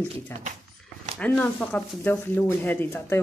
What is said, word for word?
الكتاب. عندنا الفقره تبداو في الاول هذه تعطيو